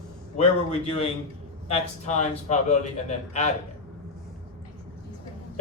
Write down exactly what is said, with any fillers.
where were we doing x times probability and then adding it?